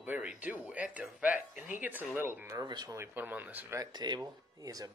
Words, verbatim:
Berry do at the vet, and he gets a little nervous when we put him on this vet table. He is a